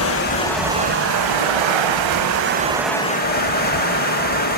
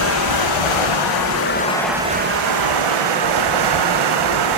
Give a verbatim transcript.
(no speech)